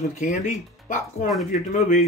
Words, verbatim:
with candy, popcorn if you're at the movies.